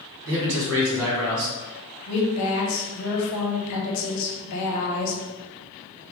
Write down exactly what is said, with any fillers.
The hypnotist raised his eyebrows. Weak backs, vertiform appendixes, bad eyes.